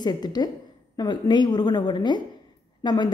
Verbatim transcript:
சேர்த்துட்டு நம்ம நெய் உருகுன உடனே நம்ம இந்த